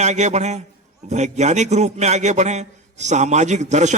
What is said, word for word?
आगे बढ़े, वैज्ञानिक रूप में आगे बढ़े, सामाजिक दर्शन